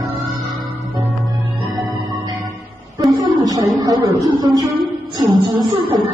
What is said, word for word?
本项补偿还有一分钟，请急速等候。